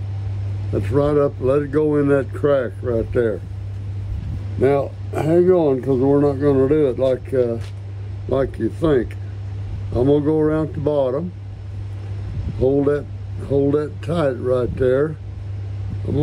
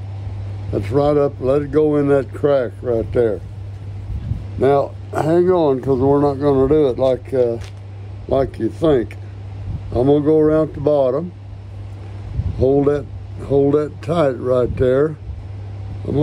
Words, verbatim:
That's right up, let it go in that crack right there. Now, hang on, because we're not going to do it like, uh, like you think. I'm going to go around the bottom, hold that, hold that tight right there.